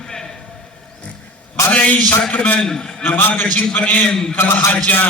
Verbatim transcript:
Balay Shakman na mga kachimpanим kalahatya